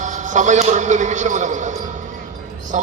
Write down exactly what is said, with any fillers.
సమయం రెండు నిమిషములు.